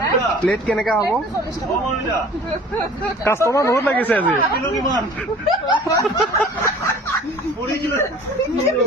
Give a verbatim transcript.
Plate কেনেকা হ'ব? Customer বহুত লাগিছে আজি।